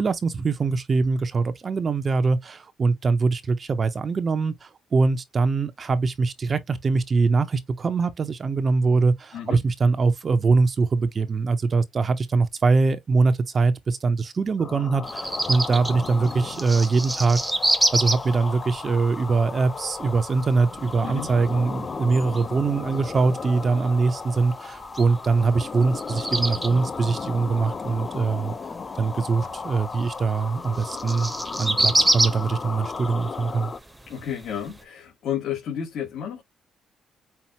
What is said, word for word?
Zulassungsprüfung geschrieben, geschaut, ob ich angenommen werde und dann wurde ich glücklicherweise angenommen und dann habe ich mich direkt, nachdem ich die Nachricht bekommen habe, dass ich angenommen wurde, habe Mhm. ich mich dann auf, äh, Wohnungssuche begeben. Also, das da hatte ich dann noch zwei Monate Zeit, bis dann das Studium begonnen hat und da bin ich dann wirklich, äh, jeden Tag also, habe mir dann wirklich, äh, über Apps, übers Internet, über Mhm. Anzeigen mehrere Wohnungen angeschaut, die dann am nächsten sind und dann habe ich Wohnungsbesichtigung nach Wohnungsbesichtigung gemacht und, ähm, dann gesucht, äh, wie ich da am besten an 'n Platz komme, damit ich dann mein Studium anfangen kann. Okay, ja. Und, äh, studierst du jetzt immer noch?